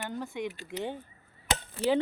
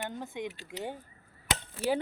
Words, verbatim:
நன்மை செய்யறதுக்கு